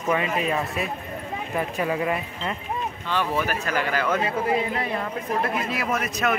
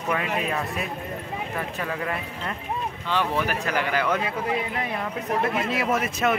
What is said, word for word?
Point है यहाँ से, तो अच्छा लग रहा है, है? हाँ बहुत अच्छा लग रहा है। और मेरे को तो ये ना यहाँ पे फ़ोटो खींचने की बहुत इच्छा हो रही है।